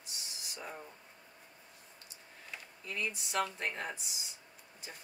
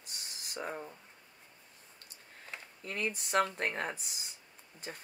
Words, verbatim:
So you need something that's different.